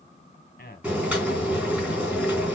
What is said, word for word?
Yeah.